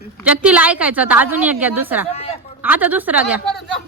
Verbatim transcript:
व्यक्तीला ऐकायचं होतं. अजून एक घ्या दुसरा. आता दुसरा घ्या.